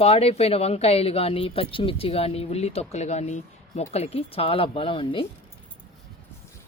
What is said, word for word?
పాడైపోయిన వంకాయలు కానీ, పచ్చిమిర్చి కానీ, ఉల్లి తొక్కలు కానీ మొక్కలకి చాలా బలం అండి.